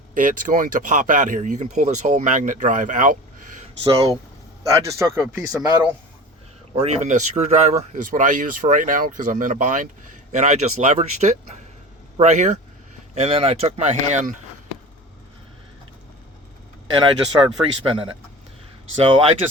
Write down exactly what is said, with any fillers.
it's going to pop out here. You can pull this whole magnet drive out. So I just took a piece of metal, or even this screwdriver is what I use for right now because I'm in a bind, and I just leveraged it right here, and then I took my hand and I just started free spinning it. So I just